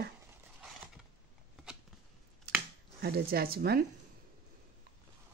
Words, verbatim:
ada judgment.